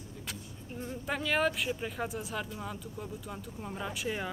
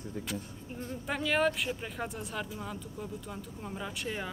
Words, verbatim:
Tam mne lepšie prechádza s hardom na Antuku, lebo tú Antuku mám radšej a